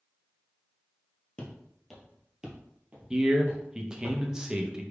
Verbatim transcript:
Here he came in safety.